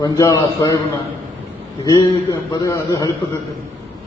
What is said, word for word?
ಗೊಂಜಾಳ ಸೋಯಾಬೀನ್ ಇದೇ ಬರೀ ಅದೇ ಹರಿಪದ್ಧತಿ